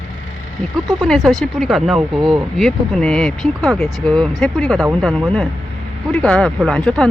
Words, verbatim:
이 끝부분에서 실뿌리가 안 나오고 위에 부분에 핑크하게 지금 새 뿌리가 나온다는 거는 뿌리가 별로 안 좋다는